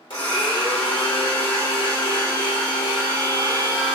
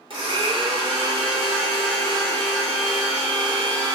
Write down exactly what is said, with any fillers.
(no speech)